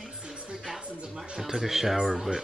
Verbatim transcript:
I took a shower, but